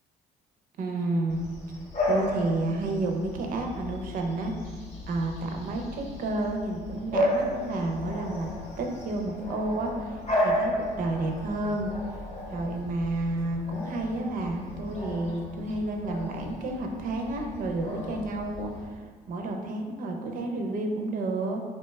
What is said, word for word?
Ừm, tôi thì, à, hay dùng mấy cái app mà Notion á, ờ, tạo mấy tracker á, nhìn cũng đã mắt, là mỗi lần một tích vô một ô á, thì thấy cuộc đời đẹp hơn. Rồi mà cũng hay á là tôi thì tôi hay lên làm bản kế hoạch tháng á, rồi gửi cho nhau mỗi đầu tháng, rồi cuối tháng review cũng được.